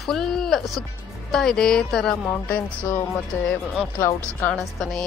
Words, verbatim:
full ಸುತ್ತ ಇದೇ ತರ ಮೌಂಟೇನ್ಸ್ ಮತ್ತೆ ಕ್ಲೌಡ್ಸ್ ಕಾಣಿಸ್ತಾನೆ